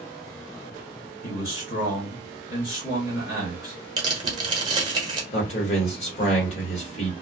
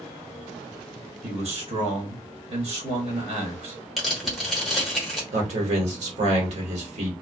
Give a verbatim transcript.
He was strong and swung an axe. Doctor Vince sprang to his feet.